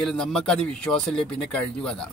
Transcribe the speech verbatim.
നമുക്കത് വിശ്വാസമില്ലേ പിന്നെ കഴിഞ്ഞു കഥ.